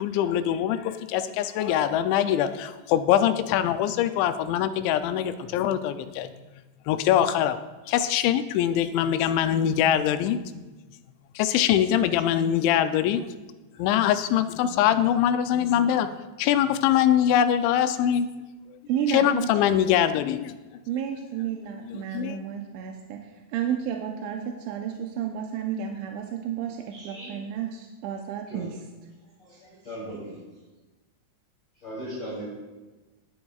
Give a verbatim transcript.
اون جمله دومت گفتی کسی کسی رو گردن نگیرد. خب بازم که تناقض داری تو حرفات، منم که گردن نگرفتم، چرا منو تارگت کردی؟ نکته آخرم، کسی شنید تو این دک من بگم منو نگه دارید؟ کسی شنیده بگم منو نگه دارید؟ نه عزیز، من گفتم ساعت نه منو بزنید من بدم. کی من گفتم من نگه دارید آقای حسونی؟ کی من گفتم من نگه دارید؟ مرسی میلاد، ممنون بسته. اما که با طرف چالش دوستان باز هم میگم حواستون باشه اطلاق نقش آزاد نیست. چالش دارید.